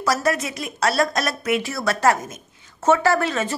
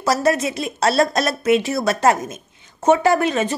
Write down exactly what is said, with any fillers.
પંદર જેટલી અલગ અલગ પેઢીઓ બતાવીને ખોટા બિલ રજૂ